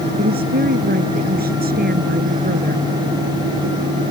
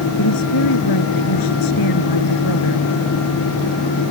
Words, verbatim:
It is very right that you should stand by your brother.